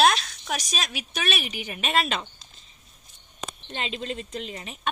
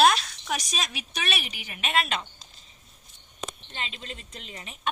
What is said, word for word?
കുറച്ച് വിത്തുള്ളി കിട്ടിയിട്ടുണ്ട്, കണ്ടോ? നല്ല അടിപൊളി വിത്തുള്ളിയാണ്.